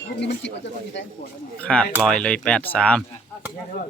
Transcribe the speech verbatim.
พวกนี้มันคิดว่าจะต้องมีแต้มกว่าแล้วขาดลอยเลยแปดสาม